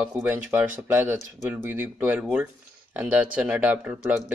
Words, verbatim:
Accu bench power supply that will be the twelve volt, and that's an adapter plugged